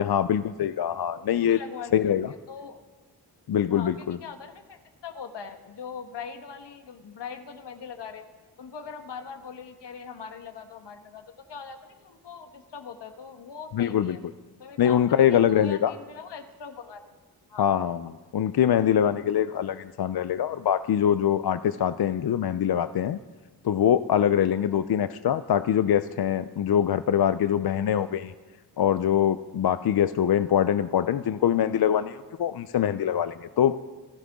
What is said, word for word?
हाँ बिल्कुल सही कहा, हाँ नहीं ये लगवा सही लीजिए रहेगा। तो। बिल्कुल हाँ, क्योंकि बिल्कुल। क्या होता है ना, फिर डिस्टर्ब होता है जो ब्राइड वाली, ब्राइड को जो मेहंदी लगा रहे हैं, उनको अगर हम बार बार बोलेंगे कि अरे हमारे लगा दो हमारे लगा दो, तो क्या हो जाता है ना कि उनको डिस्टर्ब होता है, तो वो सही बिल्कुल नहीं है। बिल्कुल। मेरे नहीं हिसाब से उनका एक मतलब अलग दो रह या लेगा। तीन जो है वो एक्स्ट्रा मंगा लें। हाँ हाँ हाँ। हाँ, उनकी मेहंदी लगाने के लिए एक अलग इंसान रह लेगा, और बाकी जो जो आर्टिस्ट आते हैं इनके जो मेहंदी लगाते हैं, तो वो अलग रह लेंगे दो तीन एक्स्ट्रा, ताकि जो गेस्ट हैं, जो घर परिवार के जो बहनें हो गई, और जो बाकी गेस्ट हो गए इंपॉर्टेंट इंपॉर्टेंट जिनको भी मेहंदी लगवानी होगी, वो उनसे मेहंदी लगवा लेंगे, तो